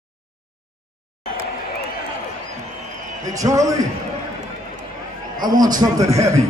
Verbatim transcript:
Hey, Charlie, I want something heavy.